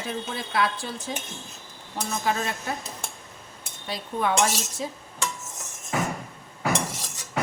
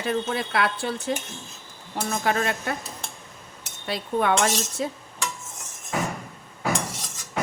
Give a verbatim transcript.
এটার উপরে কাজ চলছে অন্য কারোর একটা, তাই খুব আওয়াজ হচ্ছে।